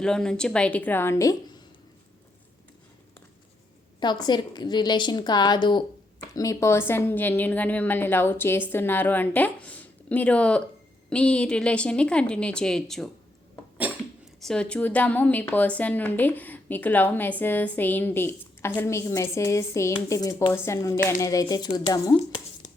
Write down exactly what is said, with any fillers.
లో నుంచి బయటికి రావండి. టాక్సిక్ రిలేషన్ కాదు, మీ పర్సన్ జెన్యూన్గానే మిమ్మల్ని లవ్ చేస్తున్నారు అంటే మీరు మీ రిలేషన్ని కంటిన్యూ చేయొచ్చు. సో చూద్దాము మీ పర్సన్ నుండి మీకు లవ్ మెసేజెస్ ఏంటి, అసలు మీకు మెసేజెస్ ఏంటి మీ పర్సన్ నుండి అనేది అయితే చూద్దాము.